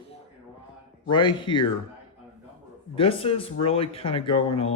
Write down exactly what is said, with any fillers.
right here, this is really kind of going on.